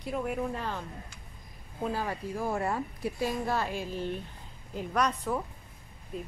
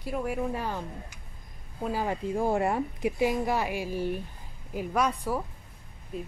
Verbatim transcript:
Quiero ver una, una batidora que tenga el, el vaso de